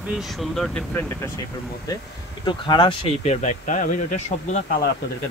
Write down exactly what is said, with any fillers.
বেশ সুন্দর ডিফারেন্ট একটা শেপের মধ্যে, একটু খাড়া শেপের ব্যাগটা। আমি ওটা সবগুলা কালার আপনাদেরকে